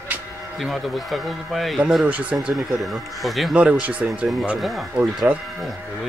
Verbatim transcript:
Prima dată văzut acolo, după aia aici. Dar nu a reușit să intre nicăieri, nu? Poftim? Nu a reușit să intre nici. Ba da. Au intrat? Bun.